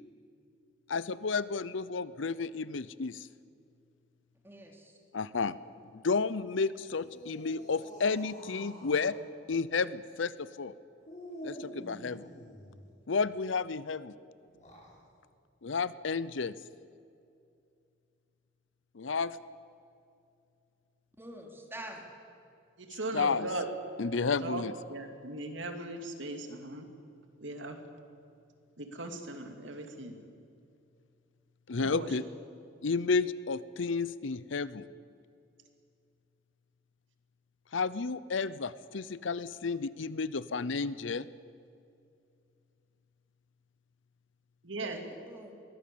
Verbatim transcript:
I suppose everybody knows what graven image is. Yes. Uh-huh. Don't make such image of anything where in heaven, first of all. Let's talk about heaven. What do we have in heaven? We have angels. We have moon, star, the throne of God in the heavens. Yeah, in the heavenly space, uh-huh. We have the constant, everything. Yeah, okay. Image of things in heaven. Have you ever physically seen the image of an angel? Yeah.